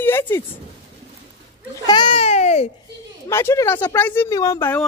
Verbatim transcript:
You ate it? Hey! My children are surprising me one by one.